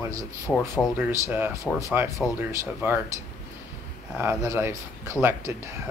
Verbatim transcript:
what is it, four folders, uh, four or five folders of art uh, that I've collected